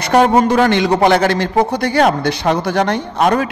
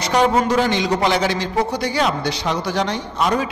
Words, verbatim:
নমস্কার বন্ধুরা, নীলগোপাল একাডেমির পক্ষ থেকে আপনাদের স্বাগত জানাই আরও